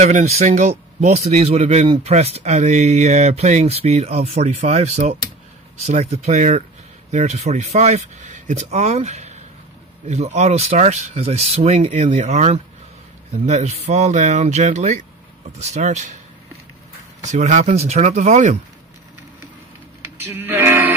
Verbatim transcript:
seven inch single. Most of these would have been pressed at a uh, playing speed of forty-five, so select the player there to forty-five. It's on. It'll auto start as I swing in the arm and let it fall down gently at the start. See what happens and turn up the volume. Tonight.